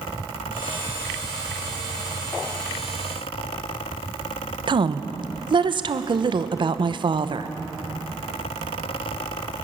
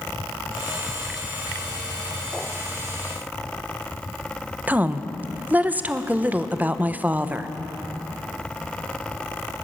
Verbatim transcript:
Come, let us talk a little about my father.